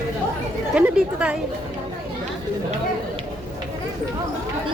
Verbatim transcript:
Kaya dito tayo.